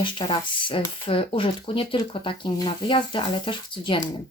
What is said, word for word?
jeszcze raz w użytku, nie tylko takim na wyjazdy, ale też w codziennym.